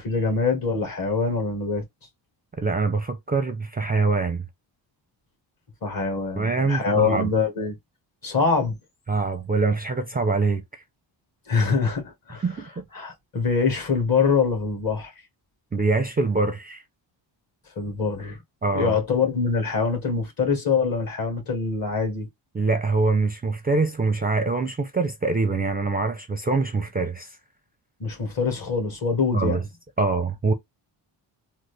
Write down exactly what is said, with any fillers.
كده جماد ولا حيوان ولا نبات؟ لا، انا بفكر في حيوان. فحيوان. تمام، الحيوان صعب. ده بي- صعب. صعب ولا مفيش حاجة تصعب عليك؟ بيعيش في البر ولا في البحر؟ بيعيش في البر. في البر. اه. يعتبر من الحيوانات المفترسة ولا من الحيوانات العادي؟ لا، هو مش مفترس ومش عا... هو مش مفترس تقريبا، يعني انا معرفش، بس هو مش مفترس مش مفترس خالص، ودود يعني. خالص. اه و...